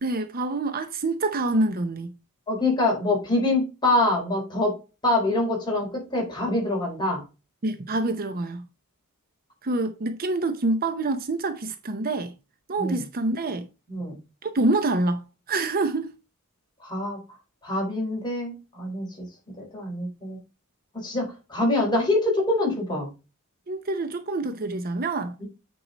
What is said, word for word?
네. 밥 오면 아 진짜 다 왔는데 언니. 어 그러니까 뭐 비빔밥 뭐 덮밥 이런 것처럼 끝에 밥이 들어간다? 네. 밥이 들어가요. 그 느낌도 김밥이랑 진짜 비슷한데 너무 음. 비슷한데 음. 또 너무 달라. 밥 밥인데 아니지 순대도 아니고. 아 진짜 감이 안 나. 힌트 조금만 줘 봐. 힌트를 쪼끔 더 드리자면 음.